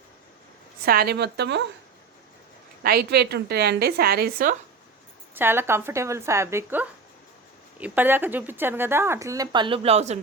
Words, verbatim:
శారీ మొత్తము light weight ఉంటాయండి శారీసు, చాలా కంఫర్టబుల్ ఫ్యాబ్రిక్. ఇప్పటిదాకా చూపించాను కదా అట్లనే పళ్ళు బ్లౌజ్ ఉంటుంది.